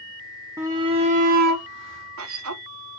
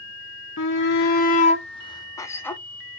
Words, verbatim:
(no speech)